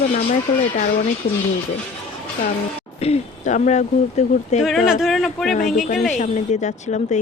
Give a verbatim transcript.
তো নামায় ফেলে এটা আর অনেকক্ষণ ঘুরবে। তো আমরা ঘুরতে ঘুরতে দোকানের সামনে দিয়ে যাচ্ছিলাম। তো